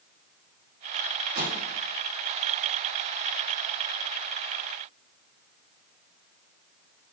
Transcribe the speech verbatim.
(no speech)